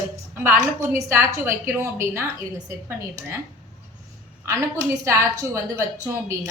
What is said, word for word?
நம்ம அன்னபூர்ணி ஸ்டாச்சு வைக்கிறோம் அப்படின்னா, இதுங்க செட் பண்ணிடுறேன். அன்னபூர்ணி ஸ்டாச்சு வந்து வச்சோம் அப்படின்னா